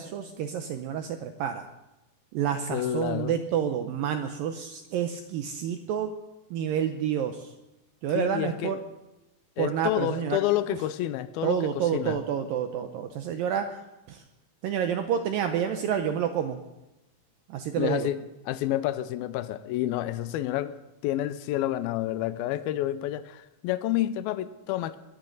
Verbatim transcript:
que esa señora se prepara. La sazón claro. de todo, mano, eso es exquisito nivel Dios. Yo de sí, verdad no es, es por, por es nada. Todo, señora, todo lo que cocina, es todo, todo lo que todo, cocina. Todo, todo, todo, todo, todo. Esa señora, señora, yo no puedo tener hambre, ella me sirve, yo me lo como. Así te lo digo. Así, así me pasa, así me pasa. Y no, esa señora tiene el cielo ganado, de verdad. Cada vez que yo voy para allá, ya comiste, papi, toma.